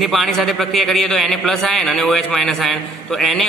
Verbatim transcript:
પાણી સાથે પ્રક્રિયા કરીએ તો Na પ્લસ આયન અને OH માઇનસ આયન, તો Na